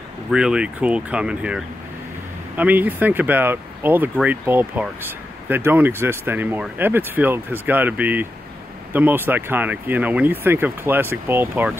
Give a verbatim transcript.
really cool coming here. I mean, you think about all the great ballparks that don't exist anymore. Ebbets Field has got to be the most iconic. You know, when you think of classic ballparks,